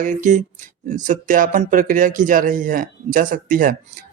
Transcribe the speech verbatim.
की सत्यापन प्रक्रिया की जा रही है जा सकती है।